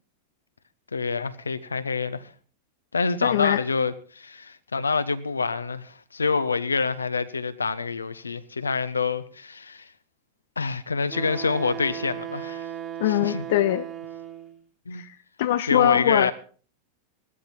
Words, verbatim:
对呀，可以开黑了，但是长大了那你们就长大了就不玩了，只有我一个人还在接着打那个游戏，其他人都，唉，可能去跟生活对线了吧。嗯，对，这么只有说我一个人，我